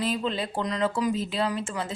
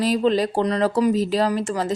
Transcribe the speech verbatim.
নেই বলে কোনো রকম ভিডিও আমি তোমাদের